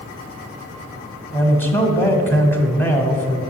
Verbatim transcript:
And it's no bad country now for